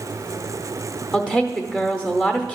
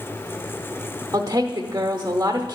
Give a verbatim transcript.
I'll take the girls a lot of